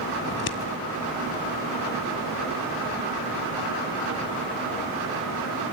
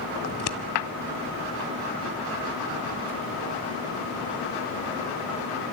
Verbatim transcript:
(no speech)